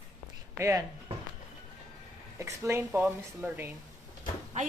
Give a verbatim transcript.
Ayan. Explain po, Miss Lorraine.